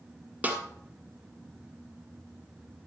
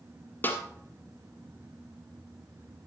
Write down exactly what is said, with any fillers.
(no speech)